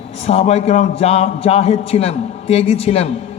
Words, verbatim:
সাহাবায়ে কেরাম জাহেদ ছিলেন, ত্যাগী ছিলেন।